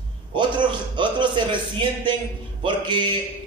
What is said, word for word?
Otros, otros se resienten porque